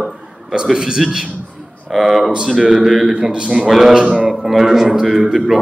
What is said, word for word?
l'aspect physique. Euh, aussi, les, les, les conditions de voyage qu'on qu'on a eues ont été déplorables.